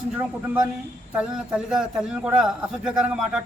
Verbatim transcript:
కుటుంబాన్ని తల్లిని తల్లి తల్లిని కూడా అసభ్యకరంగా మాట్లాడుతూ